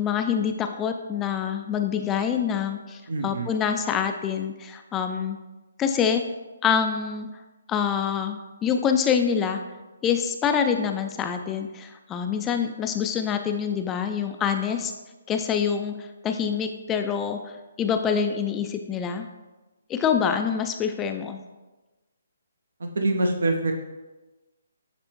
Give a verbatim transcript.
Mga hindi takot na magbigay ng, ah, Mm. puna sa atin, um, kasi ang, ah, yung concern nila is para rin naman sa atin. Ah, minsan mas gusto natin yun 'di ba, yung honest kaysa yung tahimik pero iba pala yung iniisip nila. Ikaw ba, anong mas prefer mo? Actually mas perfect